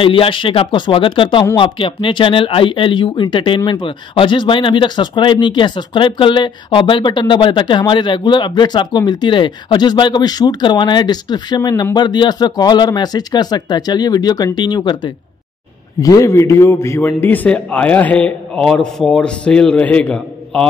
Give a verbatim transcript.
इलियास शेख आपका स्वागत करता हूं आपके अपने channel I L U entertainment पर। और जिस भाई ने अभी तक सब्सक्राइब नहीं किया सब्सक्राइब कर ले और बेल बटन दबा दे ताकि हमारी रेगुलर अपडेट्स आपको मिलती रहे। और जिस भाई को भी शूट करवाना है डिस्क्रिप्शन में नंबर दिया, उस पर कॉल और मैसेज कर सकता है। चलिए वीडियो कंटिन्यू करते। ये वीडियो भिवंडी से आया है और फॉर सेल रहेगा।